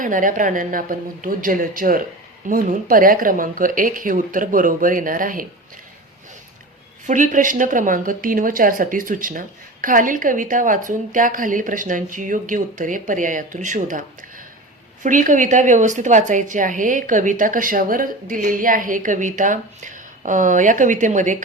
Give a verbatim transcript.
राहणाऱ्या प्राण्यांना आपण म्हणतो जलचर, म्हणून पर्याय क्रमांक एक हे उत्तर बरोबर येणार आहे. पुढील प्रश्न क्रमांक तीन व चार साठी सूचना. खालील कविता वाचून त्या खालील प्रश्नांची योग्य उत्तरे पर्यायातून शोधा. पुढील कविता व्यवस्थित वाचायची आहे. कविता कशावर दिलेली आहे? कविता या कवितेमध्ये